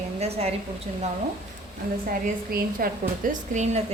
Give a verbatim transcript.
எந்த சாரீ பிடிச்சிருந்தாலும் அந்த சாரியை ஸ்க்ரீன்ஷாட் கொடுத்து ஸ்க்ரீனில்